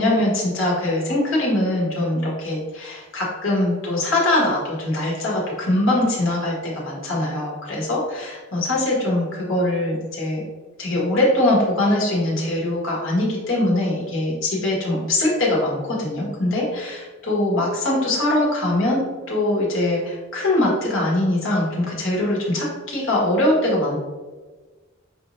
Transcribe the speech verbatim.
왜냐면 진짜 그 생크림은 좀 이렇게 가끔 또 사다 놔도 좀 날짜가 또 금방 지나갈 때가 많잖아요. 그래서 어 사실 좀 그거를 이제 되게 오랫동안 보관할 수 있는 재료가 아니기 때문에 이게 집에 좀 없을 때가 많거든요. 근데 또 막상 또 사러 가면 또 이제 큰 마트가 아닌 이상 좀 그 재료를 좀 찾기가 어려울 때가 많